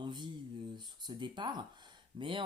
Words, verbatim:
envie de, sur ce départ, mais